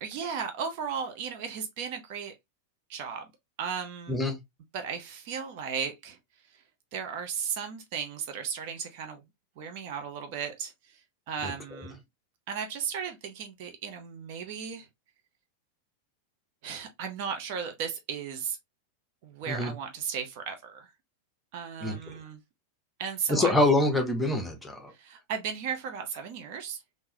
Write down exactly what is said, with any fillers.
Yeah, overall, you know, it has been a great job. Um, Mhm. but I feel like there are some things that are starting to kind of wear me out a little bit. Um, Okay. and I've just started thinking that, you know, maybe I'm not sure that this is where I Mhm. want to stay forever. Okay. Um, and And so so I'm how long have you been on that job? I've been here for about seven years.